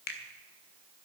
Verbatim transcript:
(no speech)